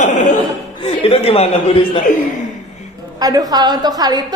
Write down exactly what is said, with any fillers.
Itu gimana Bu Risna? Aduh, kalau untuk hal itu